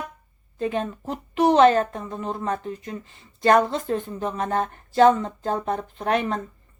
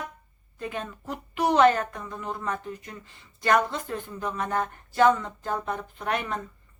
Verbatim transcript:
деген куттуу аятыңдын урматы үчүн жалгыз өзүңдөн гана жалынып жалбарып сураймын.